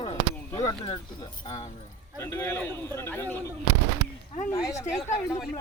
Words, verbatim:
ரெண்டு கையில ரெண்டு கையில